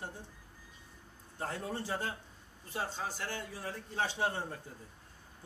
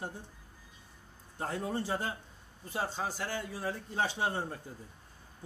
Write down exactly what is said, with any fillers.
Dahil olunca da bu sefer kansere yönelik ilaçlar vermektedir.